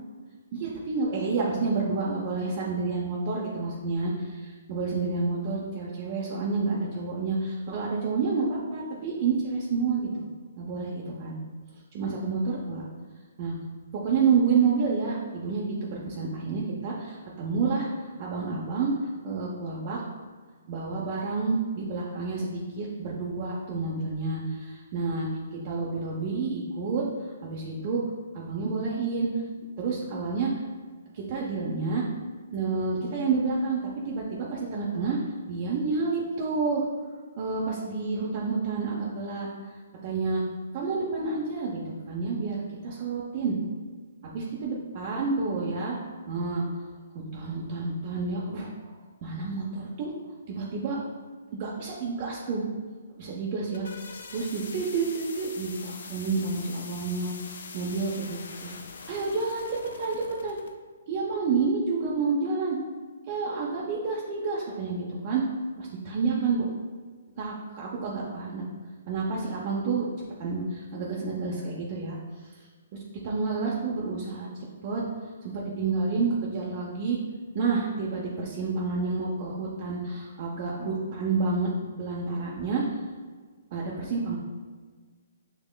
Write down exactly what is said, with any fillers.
Iya tapi nggak, eh iya maksudnya berdua nggak boleh sendirian motor gitu maksudnya. Nggak boleh sendirian motor cewek-cewek soalnya nggak ada cowoknya. Kalau ada cowoknya nggak apa-apa, tapi ini cewek semua gitu. Nggak boleh gitu kan. Cuma satu motor pula. Nah, pokoknya nungguin mobil ya, ibunya gitu berpesan. Akhirnya kita ketemulah abang-abang e, Polbak bawa barang di belakangnya sedikit berdua tuh mobilnya. Nah, kita lobby-lobby ikut, habis itu abangnya bolehin. Terus awalnya kita dealnya, nah, kita yang di belakang, tapi tiba-tiba pas di tengah-tengah dia nyalip tuh e, pas di hutan-hutan agak gelap. Katanya, kamu depan aja gitu kan ya, biar kita sorotin. Habis kita depan tuh ya, nah, hutan-hutan-hutan ya, mana motor tuh tiba-tiba nggak bisa digas tuh, bisa digas ya, terus dititit-titit dipaksain sama si abangnya mobil gitu. Ayo jalan cepetan cepetan. Iya bang, ini juga mau jalan. Ya agak digas digas katanya gitu kan. Pas ditanyakan tuh, tak aku kagak paham kenapa si abang tuh cepetan ngegas-ngegas kayak gitu ya. Terus kita ngegas tuh berusaha cepet, sempat ditinggalin, kekejar lagi. Nah, tiba di persimpangan yang mau ke hutan, agak hutan banget belantaranya, ada persimpangan.